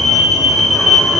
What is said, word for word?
(no speech)